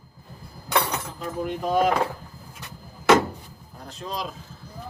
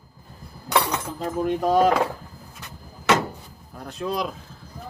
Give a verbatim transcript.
Tapos ng carburetor para sure.